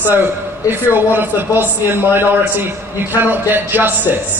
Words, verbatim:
So, if you're one of the Bosnian minority, you cannot get justice.